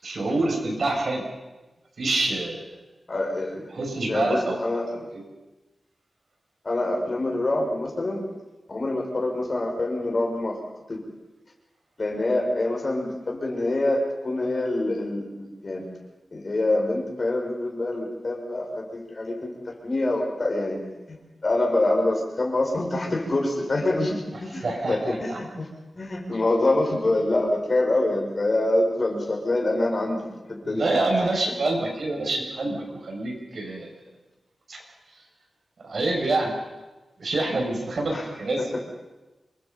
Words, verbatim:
شعور استمتاع خام، مفيش حس يعني. بص انا انا افلام الرعب مثلا عمري ما اتفرج مثلا على فيلم رعب مع خطيبتي، لان هي هي مثلا بتحب ان هي تكون هي ال... ال... يعني هي بنت، فهي بالنسبه لها الكتاب بقى فتجري عليك انت تحميها وبتاع يعني. انا ب... انا بستخبى اصلا تحت الكرسي فاهم. الموضوع ب- لا بترعب قوي يعني، فهي مش هتلاقي الامان عندي في الحته لا دي. يا عم، نشف قلبك كده، نشف قلبك وخليك آه، عيب يعني. مش احنا بنستخبى تحت الكراسي.